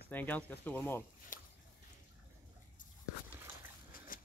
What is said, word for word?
Det är en ganska stor mal.